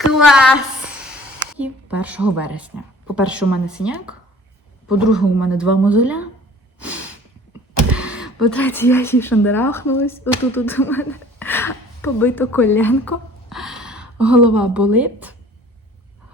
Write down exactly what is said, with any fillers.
Клас! І першого вересня. По-перше, у мене синяк. По-друге, у мене два мозоля. По-третє, я ще шандарахнулась. Отут от у мене побито колінко. Голова болить.